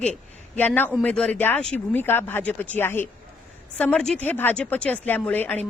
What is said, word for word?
यांना उमेदवारी द्या अशी भूमिका भाजपची आहे. समरजित हे भाजपचे असल्यामुळे आणि